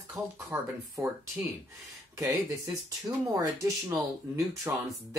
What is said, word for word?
called carbon fourteen. Okay, this is two more additional neutrons